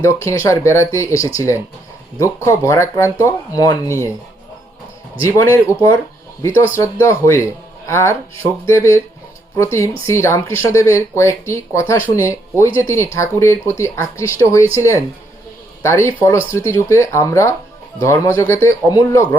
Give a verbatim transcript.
দক্ষিণেশ্বর বেড়াতে এসেছিলেন দুঃখ ভারাক্রান্ত মন নিয়ে। জীবনের উপর বীতশ্রদ্ধ হয়ে আর সুখদেবের প্রতি শ্রী রামকৃষ্ণদেবের কয়েকটি কথা শুনে ওই যে তিনি ঠাকুরের প্রতি আকৃষ্ট হয়েছিলেন, তারই ফলশ্রুতি রূপে আমরা ধর্মজগতে অমূল্য